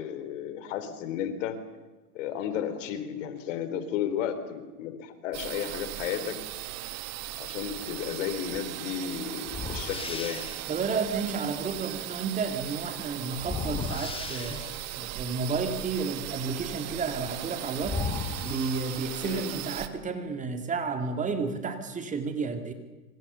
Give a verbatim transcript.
حاسس ان انت اندر اتشيفنج، يعني يعني طول الوقت ما بتحققش اي حاجه في حياتك عشان تبقى زي الناس دي بالشكل ده يعني. طب ايه رايك نمشي على بروجرام انا وانت ان هو احنا نخفض ساعات الموبايل فيه الابلكيشن كده هبعته لك على الواتس بيحسب لك انت قعدت كام ساعه على الموبايل وفتحت السوشيال ميديا قد ايه.